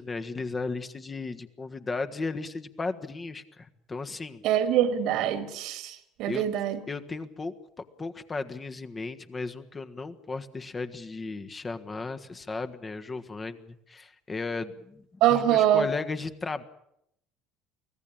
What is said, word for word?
né, agilizar a lista de, de convidados e a lista de padrinhos, cara. Então, assim, É verdade. É eu, verdade. eu tenho pouco, pa- poucos padrinhos em mente, mas um que eu não posso deixar de chamar, você sabe, né? É o Giovanni, né? É dos meus Aham. colegas de trabalho.